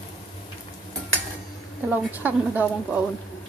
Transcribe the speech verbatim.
Cái lông chăng nó đâu không ổn